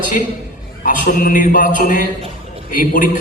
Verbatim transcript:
আসন্ন নির্বাচনে এই পরীক্ষা